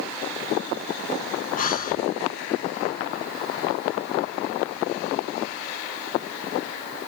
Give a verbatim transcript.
(no speech)